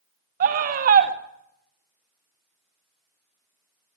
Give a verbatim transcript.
(no speech)